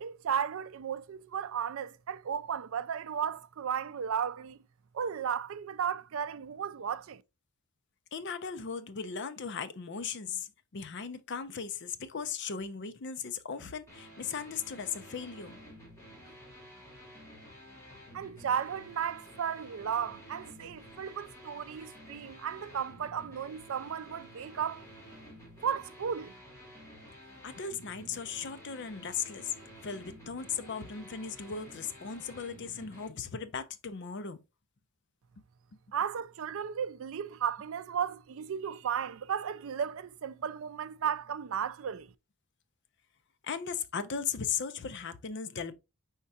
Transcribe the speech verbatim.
In childhood, emotions were honest and open, whether it was crying loudly or laughing without caring who was watching. In adulthood, we learn to hide emotions behind calm faces because showing weakness is often misunderstood as a failure. And childhood nights felt long and safe, filled with stories, dreams, and the comfort of knowing someone would wake up for school. Adults' nights are shorter and restless, filled with thoughts about unfinished work, responsibilities, and hopes for a better tomorrow. As a children, we believed happiness was easy to find because it lived in simple moments that come naturally. And as adults, we search for happiness del-